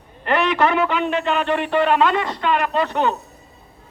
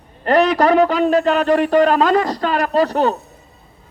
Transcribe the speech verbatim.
এই কর্মকাণ্ডে যারা জড়িত এরা মানুষ না, এরা পশু।